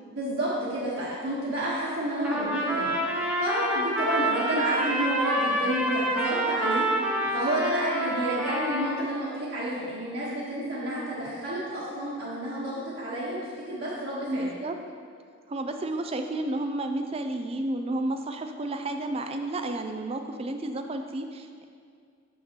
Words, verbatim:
بالضبط كده، فكنت بقى حاسة إن أنا مضغوطة يعني، فردّيت طبعًا الرَد أنا عارفة إن هو غلط جدًا واعتذرت عليه، فهو ده بقى اللي بيرجعني للنقطة اللي أنا قُلت لِك عليها، إن الناس بتنسى إنها تدخّلت أصلًا أو إنها ضغطت عليَّ وتفتكر بس رَد فعلي. بالضبط. هُم بس بيبقوا شايفين إن هُم مثاليين وإن هُم صح في كل حاجة، مع إن لأ، يعني من الموقف اللي أنتِ ذكرتيه